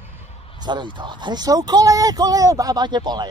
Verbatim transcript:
Saluto, adesso con lei, con lei, vai che poi.